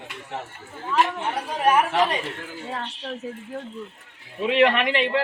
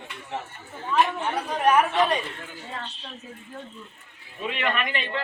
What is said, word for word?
Puri yang angin